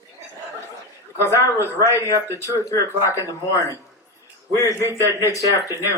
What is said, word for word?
Because I was writing up to two or three o'clock in the morning. We would meet that next afternoon.